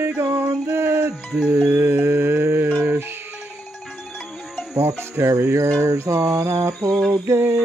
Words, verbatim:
Egg on the dish. Fox Terriers on Applegate.